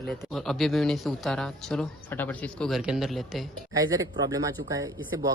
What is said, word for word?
लेते और अभी भी मैंने इसे उतारा। चलो फटाफट से इसको घर के अंदर लेते हैं। गाइस एक प्रॉब्लम आ चुका है, इसे